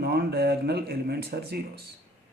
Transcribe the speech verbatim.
non-diagonal elements are zeros.